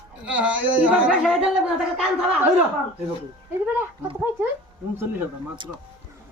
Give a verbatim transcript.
এবার ভাষা দেন লাগবে না, তাকে কান থাবা হইলো এই বাবু এই বেটা কত পাইছ উনচল্লিশ হাজার মাত্র